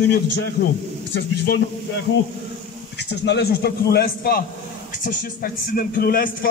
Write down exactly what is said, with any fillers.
od grzechu. Chcesz być wolny od grzechu? Chcesz należeć do królestwa? Chcesz się stać synem królestwa?